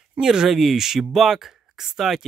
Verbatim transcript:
Нержавеющий бак, кстати.